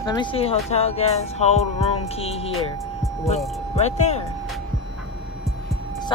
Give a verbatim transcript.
Let me see hotel guest, hold room key here. Put, right there.